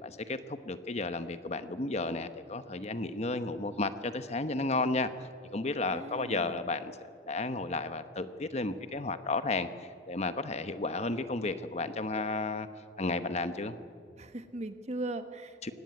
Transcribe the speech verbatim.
Bạn sẽ kết thúc được cái giờ làm việc của bạn đúng giờ nè, để có thời gian nghỉ ngơi, ngủ một mạch cho tới sáng cho nó ngon nha. Thì không biết là có bao giờ là bạn sẽ đã ngồi lại và tự viết lên một cái kế hoạch rõ ràng để mà có thể hiệu quả hơn cái công việc của bạn trong, a, hàng ngày bạn làm chưa? Mình chưa. Ch